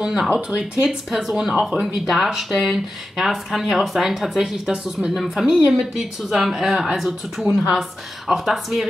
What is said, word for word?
eine Autoritätsperson auch irgendwie darstellen. Ja, es kann ja auch sein tatsächlich, dass du es mit einem Familienmitglied zusammen, äh, also zu tun hast. Auch das wäre